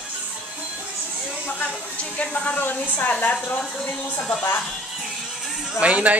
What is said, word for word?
Yung chicken macaroni salad, Ron, kunin mo sa baba. Mahina